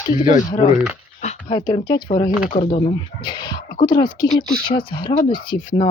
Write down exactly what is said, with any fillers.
Скільки вороги. Хай тремтять вороги за кордоном. А котра скільки зараз градусів на